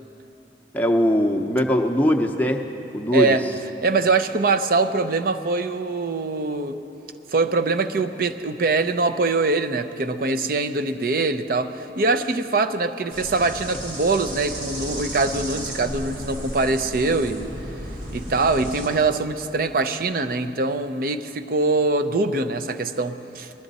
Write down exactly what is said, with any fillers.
É o, como é que é? O Nunes, né? O Nunes. É, é, mas eu acho que o Marçal, o problema foi o foi o problema que o, P, o P L não apoiou ele, né? Porque não conhecia a índole dele e tal. E eu acho que de fato, né? Porque ele fez sabatina com Boulos, né? E com o Ricardo Nunes, o Ricardo Nunes não compareceu e, e tal. E tem uma relação muito estranha com a China, né? Então meio que ficou dúbio nessa questão.